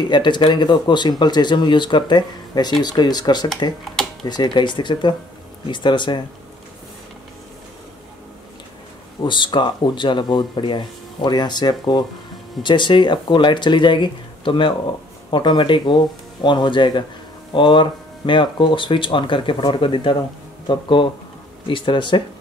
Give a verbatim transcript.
Attach करेंगे तो आपको सिंपल चीज़ों में यूज़ करते हैं वैसे ही उसका यूज़ कर सकते हैं। जैसे गाइस देख सकते हो इस तरह से उसका उजाला बहुत बढ़िया है। और यहाँ से आपको जैसे ही आपको लाइट चली जाएगी तो मैं ऑटोमेटिक वो ऑन हो जाएगा। और मैं आपको स्विच ऑन करके फटाफट कर देता हूँ तो आपको इस तरह से